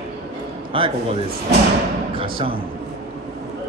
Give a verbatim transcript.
はい、ここです。カシャン。